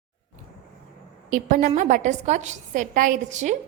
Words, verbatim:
இப்போ நம்ம butterscotch set ஆயிடுச்சு.